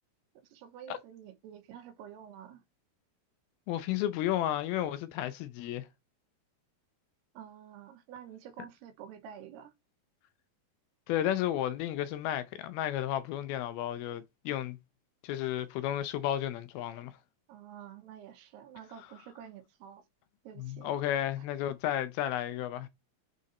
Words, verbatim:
什么意思？你你平时不用吗？我平时不用啊，因为我是台式机。啊，那你去公司也不会带一个？对，但是我另一个是 Mac 呀，Mac 的话不用电脑包，就用就是普通的书包就能装了嘛。啊，那也是，那倒不是怪你糙，对不起。OK，那就再再来一个吧。